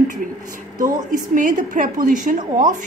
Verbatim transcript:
तो इसमें the preposition of